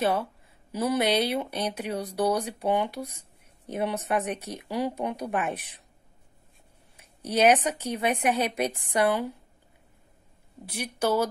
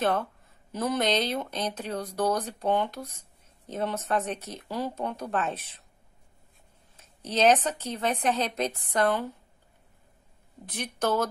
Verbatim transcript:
ó, no meio, entre os doze pontos, e vamos fazer aqui um ponto baixo. E essa aqui vai ser a repetição de toda